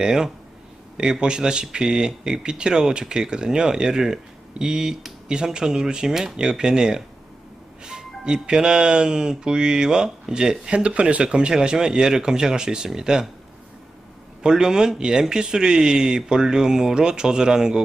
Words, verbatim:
여기 보시다시피 여기 비티라고 적혀 있거든요. 얘를 이, 이, 삼 초 누르시면 얘가 변해요. 이 변한 부위와 이제 핸드폰에서 검색하시면 얘를 검색할 수 있습니다. 볼륨은 이 엠피쓰리 볼륨으로 조절하는 거고